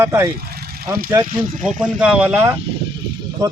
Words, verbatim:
आहे. आमच्या चिंचखोपण गावाला